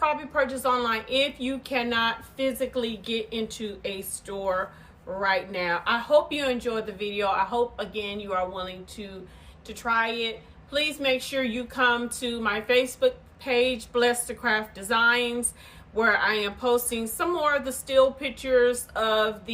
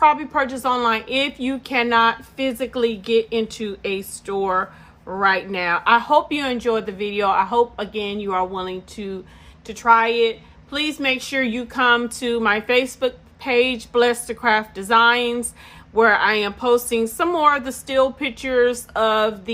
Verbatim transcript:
Probably purchase online if you cannot physically get into a store right now. I hope you enjoyed the video. I hope again you are willing to to try it. Please make sure you come to my Facebook page, Blessed to Craft Designs, where I am posting some more of the still pictures of the